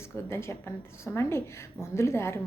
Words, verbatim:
తీసుకొద్దని చెప్పని సుమండి మందులు దారి